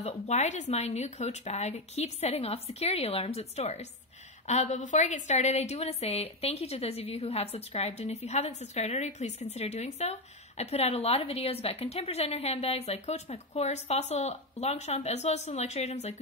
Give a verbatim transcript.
Why does my new Coach bag keep setting off security alarms at stores? Uh, but before I get started, I do want to say thank you to those of you who have subscribed, and if you haven't subscribed already, please consider doing so. I put out a lot of videos about contemporary designer handbags like Coach, Michael Kors, Fossil, Longchamp, as well as some luxury items like